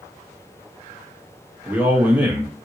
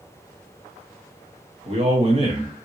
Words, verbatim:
We all went in.